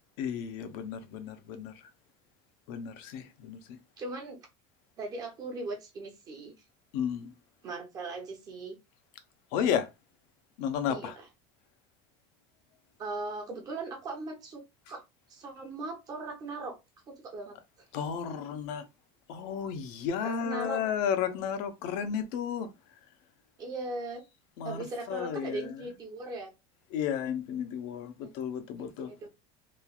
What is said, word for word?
Iya benar benar benar. Benar sih, benar sih. Cuman tadi aku rewatch ini sih. Hmm. Marvel aja sih. Oh iya? Nonton apa? Iya. Uh, kebetulan aku amat suka sama Thor Ragnarok. Aku suka banget. Thor Ragnarok. Oh iya, Ragnarok. Ragnarok keren itu. Iya. Habis Ragnarok kan ada Infinity War ya? Iya, Infinity War. Betul betul betul. Itu.